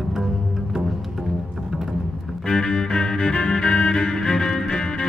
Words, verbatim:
(no speech)